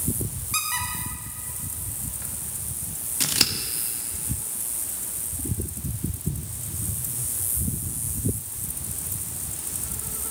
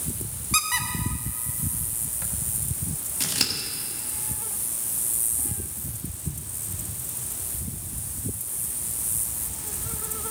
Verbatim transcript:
(no speech)